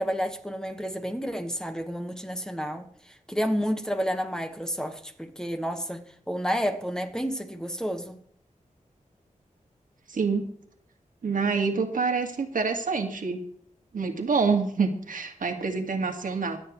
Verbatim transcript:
trabalhar, tipo, numa empresa bem grande, sabe? Alguma multinacional. Queria muito trabalhar na Microsoft, porque, nossa, ou na Apple, né? Pensa que gostoso. Sim, na Apple parece interessante. Muito bom. A empresa internacional.